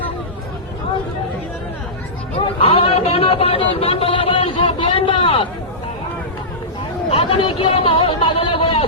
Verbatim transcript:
আমার গণপার্টির মেম্বার বলেন সে বেঙ্গল এখনই কি বাদলে করে